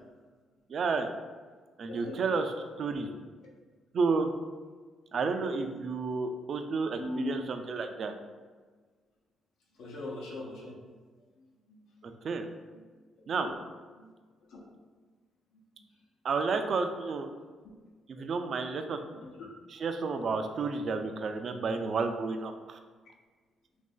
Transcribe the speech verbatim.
Yeah, and you tell us stories. So I don't know if you also experience something like that. For sure, for sure, for sure. Okay. Now I would like us, you know, if you don't mind, let us share some of our stories that we can remember, you know, while growing up.